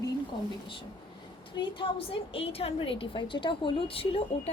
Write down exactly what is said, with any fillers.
green combination three thousand eight hundred eighty five, যেটা হলুদ ছিল ওটা